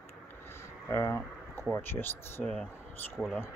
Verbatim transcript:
Cu acest scooter